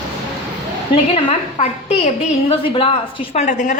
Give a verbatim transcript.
இன்றைக்கி நம்ம பட்டி எப்படி இன்வெசிபிளாக ஸ்டிச் பண்ணுறதுங்கிறத